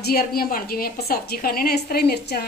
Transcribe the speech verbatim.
जी अरबियां बन जिवें आपां सब्जी खाने ना इस तरह ही मिर्चां